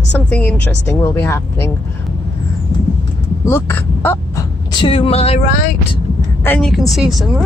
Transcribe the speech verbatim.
something interesting will be happening. Look up to my right and you can see some